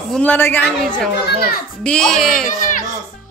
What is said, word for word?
Bunlara gelmeyeceğim. Bir.